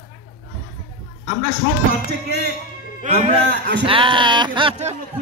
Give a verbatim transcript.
আমরা সব বাচ্চাকে আমরা